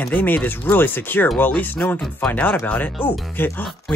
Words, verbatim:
and they made this really secure. Well, at least no one can find out about it. Ooh, okay, wait.